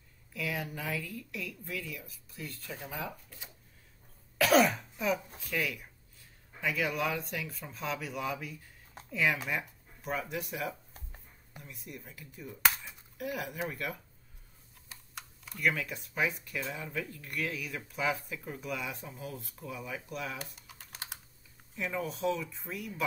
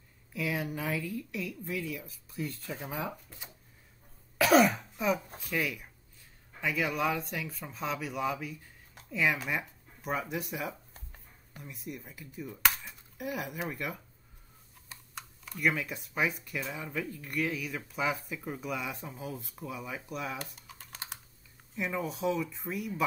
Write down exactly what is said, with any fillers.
and ninety-eight videos. Please check them out. Okay, I get a lot of things from Hobby Lobby, and Matt brought this up. Let me see if I can do it. Yeah, there we go. You can make a spice kit out of it. You can get either plastic or glass. I'm old school, I like glass. And a whole tree box.